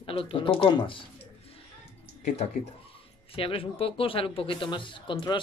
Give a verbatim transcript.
Al otro, un poco más. Quita, quita. Si abres un poco, sale un poquito más controlado.